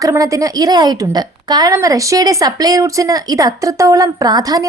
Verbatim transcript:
ആക്രമണത്തിന് ഇരയായിട്ടുണ്ട്. കാരണം റഷ്യയുടെ സപ്ലൈ റൂട്ട്സിന് ഇത് അത്രത്തോളം പ്രാധാന്യം